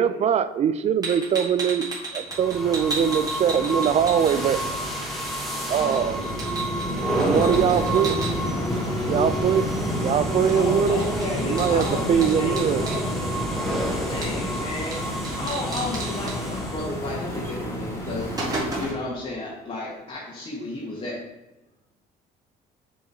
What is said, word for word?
But he should have been told him. I told him it was in the chat in the hallway, but uh, one of y'all put, y'all put, y'all put in with him. You might have to ping him in. You know what I'm saying? Like I can see where he was at.